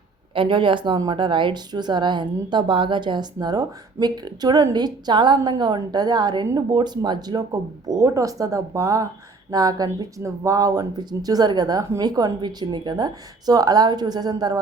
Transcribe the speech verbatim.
Enjoy చేస్తున్నాం అనమాట. Rides చూసారా ఎంత బాగా చేస్తున్నారో, మీకు చూడండి చాలా అందంగా ఉంటుంది. ఆ రెండు బోట్స్ మధ్యలో ఒక బోట్ వస్తుంది, అబ్బా నాకు అనిపించింది, వావ్ అనిపించింది. చూసారు కదా, మీకు అనిపించింది కదా. సో అలాగే చూసేసిన తర్వాత